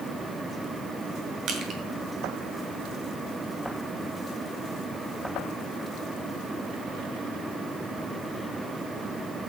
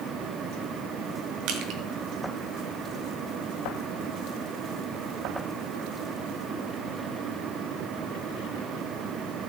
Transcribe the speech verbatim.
(no speech)